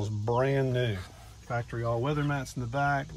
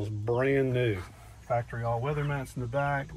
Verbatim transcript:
Brand new. Factory all weather mats in the back.